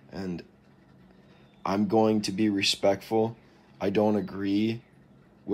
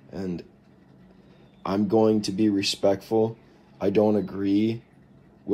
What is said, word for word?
and I'm going to be respectful. I don't agree